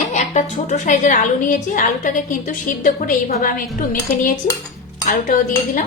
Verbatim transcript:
একটা ছোট সাইজের আলু নিয়েছি, আলুটাকে কিন্তু সিদ্ধ করে এইভাবে আমি একটু মেখে নিয়েছি। আলুটাও দিয়ে দিলাম।